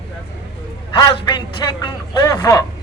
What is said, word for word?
has been taken over